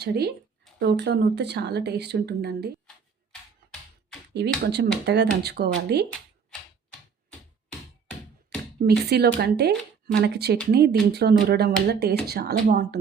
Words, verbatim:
పచ్చడి రోట్లో నూరితే చాలా టేస్ట్ ఉంటుందండి. ఇవి కొంచెం మెత్తగా దంచుకోవాలి. మిక్సీలో కంటే మనకి చట్నీ దీంట్లో నూరడం వల్ల టేస్ట్ చాలా బాగుంటుంది.